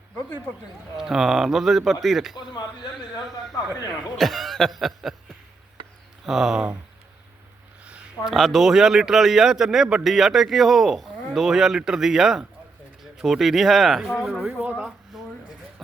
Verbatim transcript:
ਦੁੱਧ ਦੀ ਪੱਤੀ ਹਾਂ ਦੁੱਧ ਦੀ ਪੱਤੀ ਰੱਖੀ ਹਾਂ ਆ ਦੋ ਹਜ਼ਾਰ ਲੀਟਰ ਵਾਲੀ ਆ ਚੰਨੇ ਵੱਡੀ ਆ ਟੈਕੀ ਉਹ ਦੋ ਹਜ਼ਾਰ ਲੀਟਰ ਦੀ ਆ ਛੋਟੀ ਨਹੀਂ ਹੈ